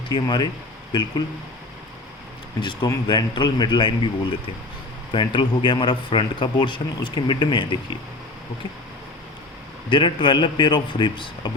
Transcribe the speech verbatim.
कि हमारे बिल्कुल, जिसको हम वेंट्रल मिड लाइन भी बोल देते हैं। वेंट्रल हो गया हमारा फ्रंट का पोर्शन, उसके मिड में है देखिए। Okay, there are twelve pair of ribs. अब